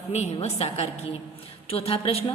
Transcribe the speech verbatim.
में है वह साकार किए। चौथा प्रश्न,